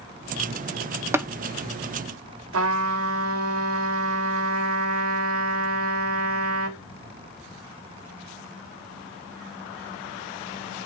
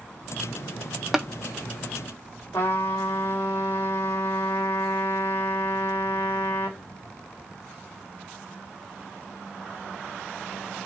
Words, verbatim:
(no speech)